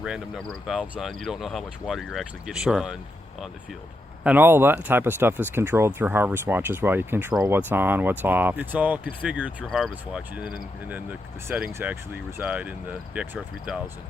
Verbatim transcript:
random number of valves on, you don't know how much water you're actually getting sure. on, on the field. And all that type of stuff is controlled through Harvest Watch as well. You control what's on, what's off. It's all configured through Harvest Watch, and then, and then the, the settings actually reside in the, the X R three thousand.